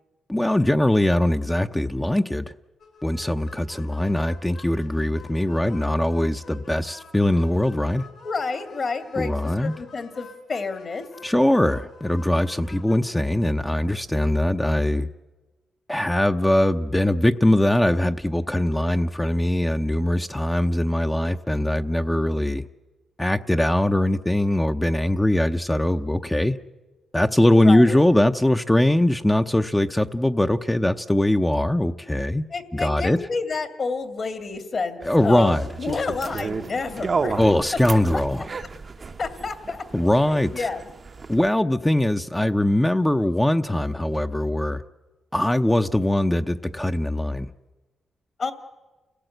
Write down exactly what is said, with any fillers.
Well, generally, I don't exactly like it when someone cuts in line. I think you would agree with me, right? Not always the best feeling in the world, right? Right, right. Breaks a Right. certain sense of fairness. Sure, it'll drive some people insane, and I understand that. I have uh, been a victim of that. I've had people cut in line in front of me uh, numerous times in my life, and I've never really acted out or anything or been angry. I just thought, oh, okay. That's a little Right. unusual. That's a little strange, not socially acceptable, but okay, that's the way you are. Okay, It, it got gives it. me that old lady sense Oh, of, right. well, Jesus, I dude. never. Yo, Oh, scoundrel. Right. Yes. Well, the thing is, I remember one time, however, where I was the one that did the cutting in line. Oh,